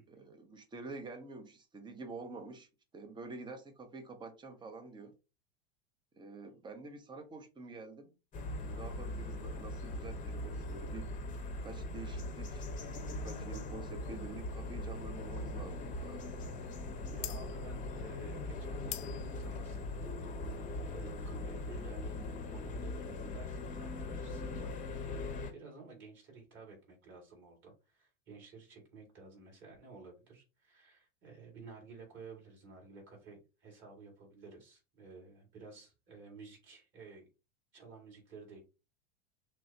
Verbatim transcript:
E, müşteri de gelmiyormuş, istediği gibi olmamış. İşte böyle giderse kafeyi kapatacağım falan diyor. E, ben de bir sana koştum geldim. Ne yapabiliriz, nasıl düzeltebiliriz? Bir kaç değişiklik, kaç yeni konsept belirleyip kafeyi canlandırmamız lazım. Biraz ama gençlere hitap etmek lazım orada. Gençleri çekmek lazım. Mesela ne olabilir? Ee, bir nargile koyabiliriz. Nargile kafe hesabı yapabiliriz. Ee, biraz e, müzik, e, çalan müzikleri de